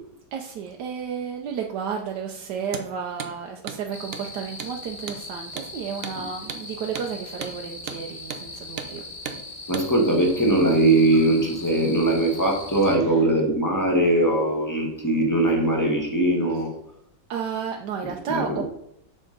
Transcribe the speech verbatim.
Eh sì, e lui le guarda, le osserva, osserva i comportamenti, molto interessante. Sì, è una di quelle cose che farei volentieri, senza dubbio. Ma ascolta, perché non hai, non ci sei, non l'hai mai fatto? Hai paura del mare o non, ti- non hai il mare vicino? Ah, no, in realtà No. ho